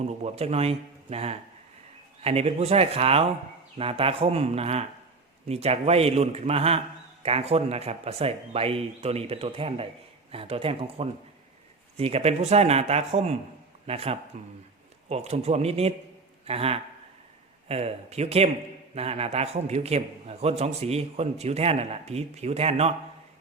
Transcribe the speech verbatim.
บวบจักหน่อยนะฮะอันนี้เป็นผู้ชายขาวหน้าตาคมนะฮะนี่จากวัยรุ่นขึ้นมาฮะกลางคนนะครับอาศัยใบตัวนี้เป็นตัวแทนได้นะตัวแทนของคนนี่ก็เป็นผู้ชายหน้าตาคมนะครับออกทุ่มๆนิดๆนะฮะเออผิวเข้มนะฮะหน้าตาคมผิวเข้มคนสองสีคนผิวแทนนั่นแหละผิวผิวแทนเนาะ